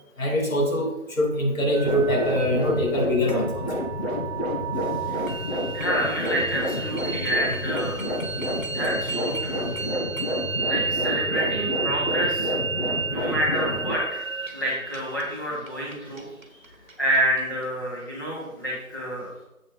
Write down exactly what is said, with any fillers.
and it's also should encourage you to take a, you know take a bigger ones also. Yeah, like absolutely, and uh, that's so true. Like celebrating progress, no matter what, like uh, what you are going through, and uh, you know, like uh,